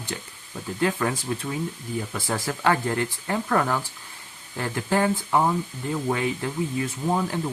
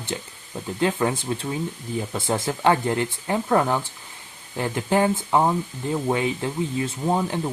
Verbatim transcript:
subject, but the difference between the possessive adjectives and pronouns uh, depends on the way that we use one and the